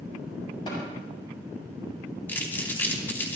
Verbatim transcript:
(no speech)